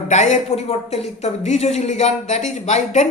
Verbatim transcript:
Die এর পরিবর্তে লিখতে হবে দ্বিযোজী লিগ্যান্ড, দ্যাট ইজ বায়োডেন্টিন।